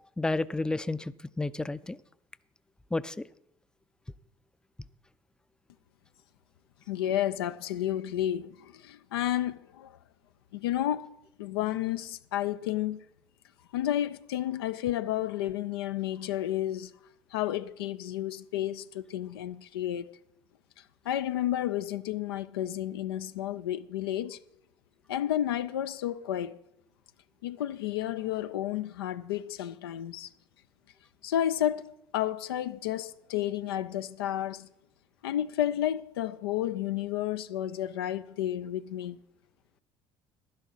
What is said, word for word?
direct relationship with nature, I think. What say? Yes, absolutely. And you know, once I think, once I think I feel about living near nature is how it gives you space to think and create. I remember visiting my cousin in a small vi- village, and the night was so quiet. You could hear your own heartbeat sometimes. So I sat outside just staring at the stars, and it felt like the whole universe was right there with me.